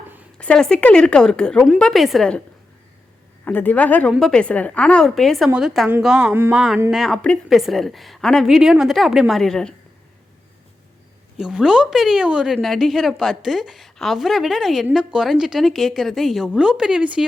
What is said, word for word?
சில சிக்கல் இருக்குது அவருக்கு. ரொம்ப பேசுகிறாரு அந்த திவாகர், ரொம்ப பேசுகிறாரு. ஆனால் அவர் பேசும்போது தங்கம், அம்மா, அண்ணன் அப்படி தான் பேசுகிறாரு. ஆனால் வீடியோன்னு வந்துட்டு அப்படியே மாறிடுறாரு. எவ்வளோ பெரிய ஒரு நடிகரை பார்த்து அவரை விட நான் என்ன குறைஞ்சிட்டேன்னு கேட்குறதே எவ்வளோ பெரிய விஷயம்.